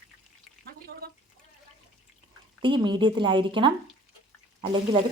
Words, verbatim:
തീ മീഡിയത്തിലായിരിക്കണം, അല്ലെങ്കിൽ അത്